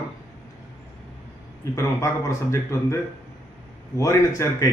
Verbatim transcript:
இப்போ நம்ம பார்க்க போகிற சப்ஜெக்ட் வந்து ஓரின சேர்க்கை.